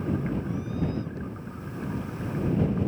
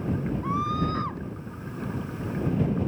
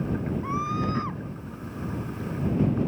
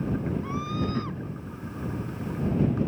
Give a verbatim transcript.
(no speech)